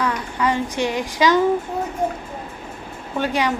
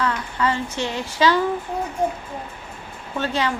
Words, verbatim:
അതിനുശേഷം കുളിക്കാൻ